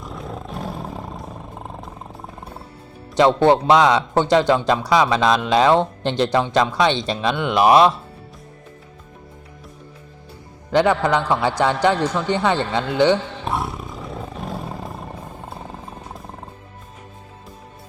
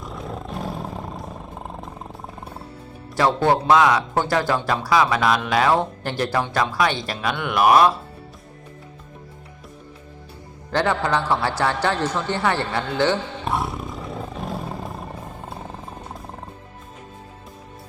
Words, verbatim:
เจ้าพวกบ้าพวกเจ้าจองจำข้ามานานแล้วยังจะจองจำข้าอีกอย่างนั้นเหรอระดับพลังของอาจารย์เจ้าอยู่ช่วงที่ห้าอย่างนั้นหรือ